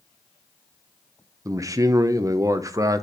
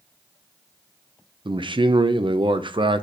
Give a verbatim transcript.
the machinery and the large frac